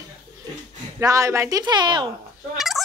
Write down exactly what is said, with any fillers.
Rồi bạn tiếp theo.